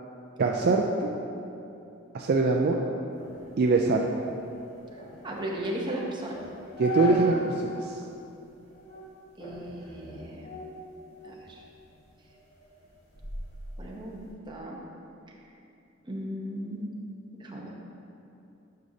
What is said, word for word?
casarte, hacer el amor y besarte. Ah, pero que yo elija a las personas. Que tú eliges a las personas. Eh, a ver. Buena pregunta. Mm, déjame ver.